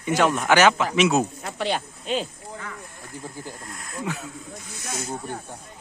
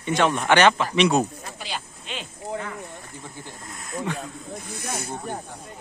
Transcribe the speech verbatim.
Insyaallah. Hari apa? Minggu. Apa ya? Eh. Haji berkita teman. Minggu perintah.